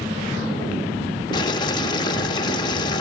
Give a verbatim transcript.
(no speech)